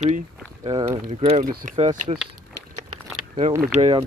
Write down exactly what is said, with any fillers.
tree. Uh, the ground is the fastest. Uh, on the ground